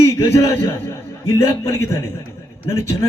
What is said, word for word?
ಈ ಗಜರಾಜ ಇಲ್ಲಿ ಯಾಕೆ ಮಲಗಿದ್ದಾನೆ? ನನಗೆ ಚೆನ್ನಾಗಿ